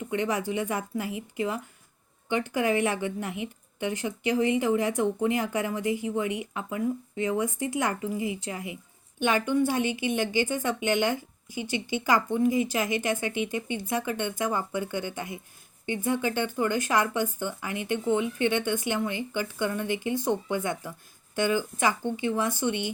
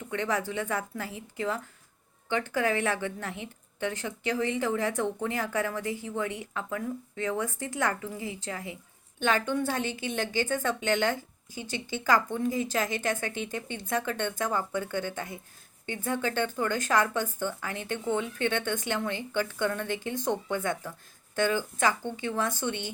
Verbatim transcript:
तुकडे बाजूला जात नाहीत किंवा कट करावे लागत नाहीत. तर शक्य होईल तेवढ्या चौकोनी आकारामध्ये ही वडी आपण व्यवस्थित लाटून घ्यायची आहे. लाटून झाली की लगेचच आपल्याला ही चिक्की कापून घ्यायची आहे. त्यासाठी इथे पिझ्झा कटरचा वापर करत आहे. पिझ्झा कटर थोडं शार्प असतं आणि ते गोल फिरत असल्यामुळे कट करणं देखील सोपं जातं. तर चाकू किंवा सुरी